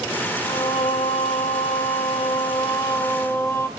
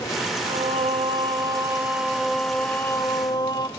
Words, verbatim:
(no speech)